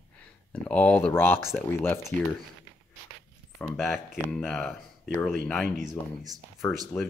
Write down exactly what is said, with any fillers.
And all the rocks that we left here from back in uh, the early nineties when we first lived